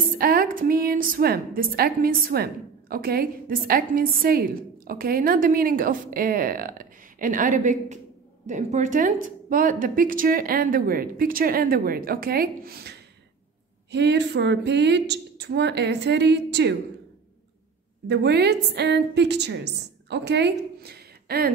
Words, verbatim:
This act means swim. This act means swim. Okay? This act means sail. Okay? Not the meaning of uh, in Arabic, the important, but the picture and the word. Picture and the word. Okay? Here for page thirty-two. The words and pictures. Okay? And